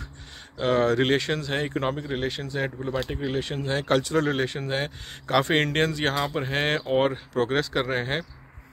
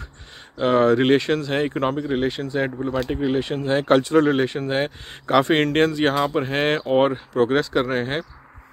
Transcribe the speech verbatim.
Relations हैं, economic relations हैं, diplomatic relations हैं, कल्चरल रिलेशंस हैं। काफ़ी इंडियंस यहाँ पर हैं और प्रोग्रेस कर रहे हैं।